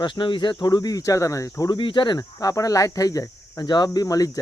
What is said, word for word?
પ્રશ્ન વિશે થોડું બી વિચારતા નથી. થોડું બી વિચારે ને તો આપણને લાઇટ થઈ જાય અને જવાબ બી મળી જ જાય.